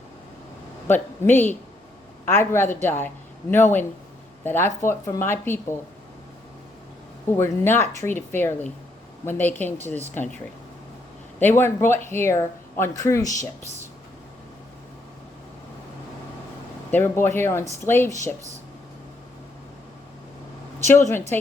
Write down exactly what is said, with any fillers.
But me, I'd rather die knowing that I fought for my people who were not treated fairly when they came to this country. They weren't brought here on cruise ships. They were brought here on slave ships. Children taken